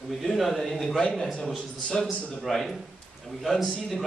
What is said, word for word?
And we do know that in the grey matter, which is the surface of the brain, and we don't see the